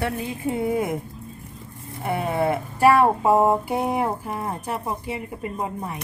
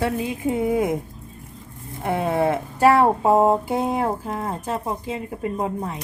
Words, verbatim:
ต้นนี้คือเอ่อเจ้าปอแก้วค่ะเจ้าปอแก้วนี่ก็เป็นบอลใหม่